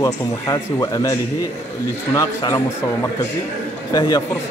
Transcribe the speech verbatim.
وطموحاته وأماله لتناقش على مستوى مركزي، فهي فرصة